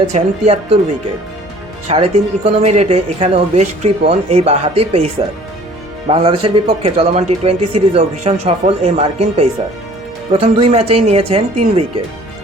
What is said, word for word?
পেয়েছেন তিয়াত্তর উইকেট। সাড়ে তিন ইকোনমি রেটে এখানেও বেশ কৃপণ এই বাঁহাতি পেসার। বাংলাদেশের বিপক্ষে চলমান টি টোয়েন্টি সিরিজেও ভীষণ সফল এই মার্কিন পেসার। প্রথম দুই ম্যাচেই নিয়েছেন তিন উইকেট।